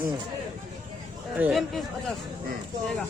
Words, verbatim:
হুম তিন পিস পঞ্চাশ হুম